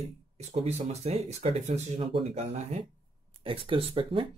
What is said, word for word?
इसको भी समझते हैं। इसका डिफरेंशिएशन हमको निकालना है एक्स के रिस्पेक्ट में।